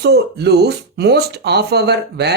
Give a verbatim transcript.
also lose most of our value